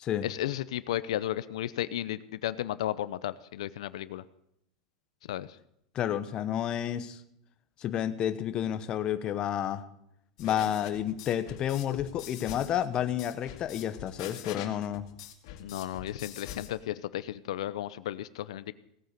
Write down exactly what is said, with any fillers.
Sí. Es, es ese tipo de criatura que es muy lista y li- literalmente mataba por matar, si lo dice en la película, ¿sabes? Claro, o sea, no es simplemente el típico dinosaurio que va, va, y te, te pega un mordisco y te mata, va en línea recta y ya está, ¿sabes? Pero no, no, no. No, no, y es inteligente, hacía estrategias y todo, era como súper listo, genético.